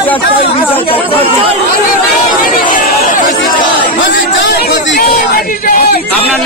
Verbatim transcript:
আপনার